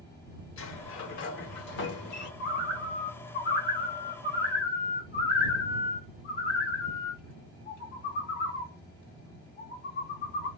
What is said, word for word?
(no speech)